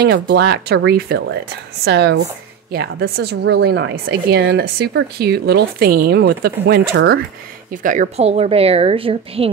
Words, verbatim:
of black to refill it. So yeah, this is really nice. Again, super cute little theme with the winter. You've got your polar bears, your penguins.